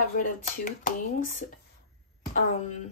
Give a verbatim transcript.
got rid of two things. Um,